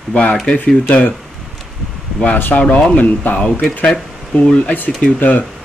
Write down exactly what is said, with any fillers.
và cái filter, và sau đó mình tạo cái thread pool executor